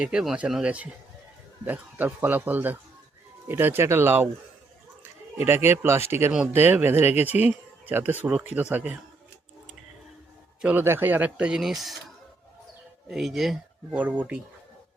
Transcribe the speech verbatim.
একে বাঁচানো গেছে। দেখো তার ফলাফল দেখো। এটা হচ্ছে একটা লাউ, এটাকে প্লাস্টিকের মধ্যে বেঁধে রেখেছি যাতে সুরক্ষিত থাকে। চলো দেখাই আর একটা জিনিস, এই যে বরবটি।